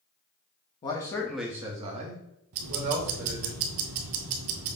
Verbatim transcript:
"Why, certainly," says I. "What else could it do?"